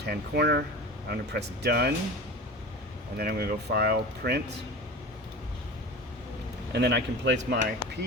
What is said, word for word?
hand corner. I'm going to press done, and then I'm going to go file, print, and then I can place my piece